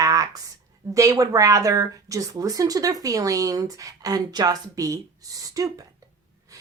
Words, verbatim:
acts. They would rather just listen to their feelings and just be stupid.